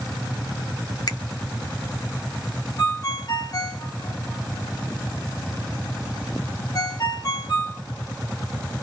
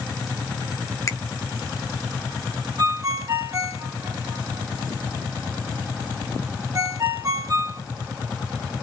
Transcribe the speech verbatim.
(no speech)